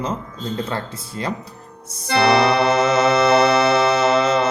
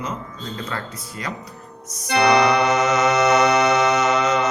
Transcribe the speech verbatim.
അതിൻ്റെ പ്രാക്ടീസ് ചെയ്യാം. സാ